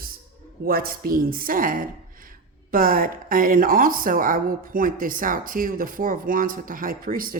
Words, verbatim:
what's being said. But, and also I will point this out too, the Four of Wands with the High Priestess